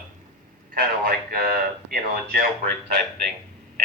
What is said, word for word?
kind of like uh, you know a jailbreak type thing.